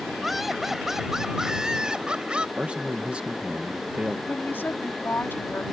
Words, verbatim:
Percival and his companion failed every second.